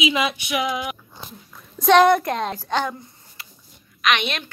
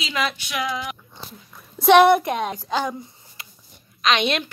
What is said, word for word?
Much. Uh, so guys, um, I am